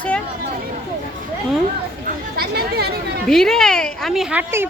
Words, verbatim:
ভিড়ে আমি হাঁটতেই